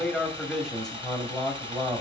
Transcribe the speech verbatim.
radar provisions upon a block of lava.